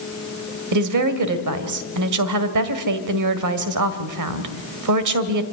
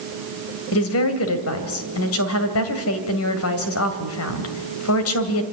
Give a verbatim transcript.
It is very good advice, and it shall have a better fate than your advice has often found, for it shall be a